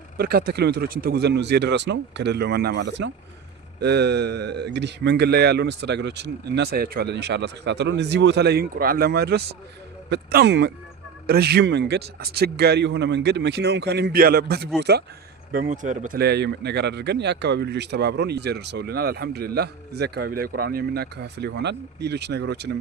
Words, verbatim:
በርካታ ኪሎ ሜትሮችን ተጉዘን ነው እዚህ የደረስነው ከደሎመና ማለት ነው። እንግዲህ መንገድ ላይ ያለውን አስተዳገሮችን እናሳያቸዋለን ኢንሻአላህ ተከታተሉን። እዚህ ቦታ ላይ ግን ቁርአን ለማድረስ በጣም ረጅም መንገድ፣ አስቸጋሪ የሆነ መንገድ፣ መኪናው እንኳን እምቢ ያለበት ቦታ በሞተር በተለያየ ነገር አድርገን የአካባቢው ልጆች ተባብረውን ይደርሰውልናል። አልহামዱሊላህ እዚህ አካባቢ ላይ ቁርአኑን የምናከፋፍል ይሆናል። ሌሎች ነገሮችንም